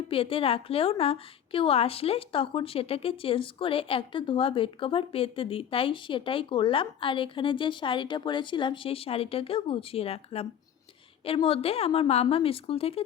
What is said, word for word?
পেতে রাখলেও না কেউ আসলে তখন সেটাকে চেঞ্জ করে একটা ধোয়া বেড কভার পেতে দিই, তাই সেটাই করলাম। আর এখানে যে শাড়িটা পরেছিলাম সেই শাড়িটাকেও গুছিয়ে রাখলাম। এর মধ্যে আমার মাম্মাম স্কুল থেকে